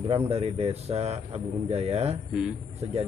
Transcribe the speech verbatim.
program dari Desa Agung Jaya hmm. sejak